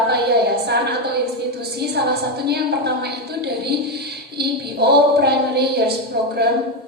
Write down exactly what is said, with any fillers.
yayasan atau institusi, salah satunya yang pertama itu dari E B O Primary Years Program